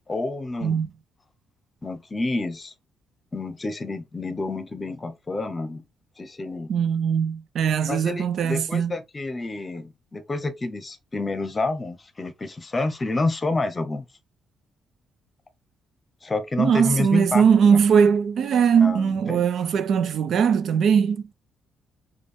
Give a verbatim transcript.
Ou não não quis, não sei se ele lidou muito bem com a fama, não sei se ele Hum. É, às vezes Mas ele, acontece, depois né. daquele depois daqueles primeiros álbuns, que ele fez sucesso, ele lançou mais alguns. Só que não teve o Nossa, mesmo mas não, impacto, não né. foi, é, Ah, não não, teve. não foi tão divulgado também?